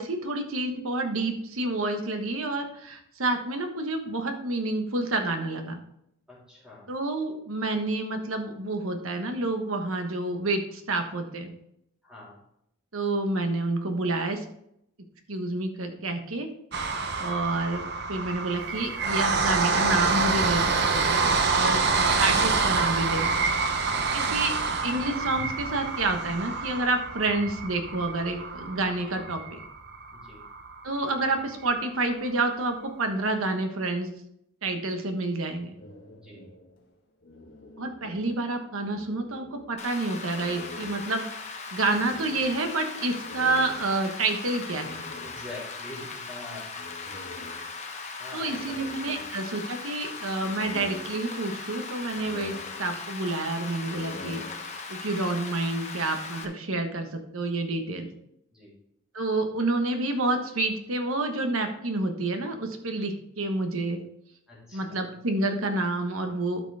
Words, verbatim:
ऐसी थोड़ी चीज़ बहुत डीप सी वॉइस लगी और साथ में ना मुझे बहुत मीनिंगफुल सा गाना लगा। अच्छा। तो मैंने मतलब वो होता है ना, लोग वहाँ जो वेट स्टाफ होते हैं, हाँ। तो मैंने उनको बुलाया एक्सक्यूज मी कह के। और फिर मैंने बोला कि ये आप गाने का नाम मुझे दे सकते हो और आर्टिस्ट का नाम भी दे दो। क्योंकि इंग्लिश सॉन्ग्स के साथ क्या होता है ना कि अगर आप फ्रेंड्स देखो, अगर एक गाने का टॉपिक, जी। तो अगर आप स्पॉटिफाई पे जाओ तो आपको पंद्रह गाने फ्रेंड्स टाइटल से मिल जाएंगे। जी। और पहली बार आप गाना सुनो तो आपको पता नहीं होता है, राइट, कि मतलब गाना तो ये है बट इसका टाइटल क्या है। एग्ज़ैक्टली। हाँ, तो हाँ, इसीलिए मैंने अ, सोचा कि अ, मैं डायरेक्टली ही पूछ लूँ। तो मैंने वेट स्टाफ को बुलाया और मैंने बोला कि इफ़ यू डोंट माइंड, क्या आप मतलब शेयर कर सकते हो ये डिटेल्स। जी। तो उन्होंने भी, बहुत स्वीट थे वो, जो नैपकिन होती है ना उस पे लिख के मुझे अच्छा। मतलब सिंगर का नाम और वो